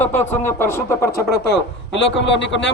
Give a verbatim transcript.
పరిశుద్ధపరచబడతావు. ఈ లోకంలో నీకు